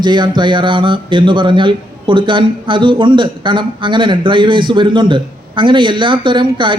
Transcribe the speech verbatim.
ചെയ്യാൻ തയ്യാറാണ് എന്ന് പറഞ്ഞാൽ കൊടുക്കാൻ അത് ഉണ്ട്. കാരണം അങ്ങനെ ഡ്രൈവേഴ്സ് വരുന്നുണ്ട്. അങ്ങനെ എല്ലാത്തരം കാര്യം